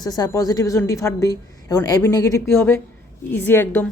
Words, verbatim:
Sir পজিটিভের জন্য D ফাটবে, এখন AB negative কী হবে? ইজি একদম।